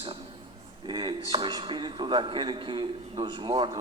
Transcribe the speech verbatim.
e se o espírito daquele que dos mortos